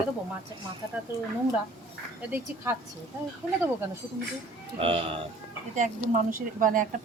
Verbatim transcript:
দেবো মাছা মাথাটা তো নোংরা দেখছি খাচ্ছে তাই ফেলে দেবো কেন শুধু মুখে? এটা একজন মানুষের মানে একটা